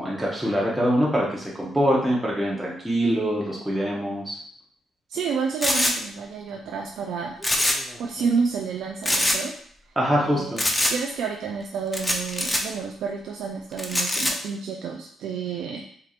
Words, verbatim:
encapsular a cada uno para que se comporten, para que vayan tranquilos, los cuidemos. Sí, igual sería bueno que me vaya yo atrás para, por si uno se le lanza, ¿no? Ajá, justo. Ya ves que ahorita han estado muy, bueno, los perritos han estado muy como inquietos de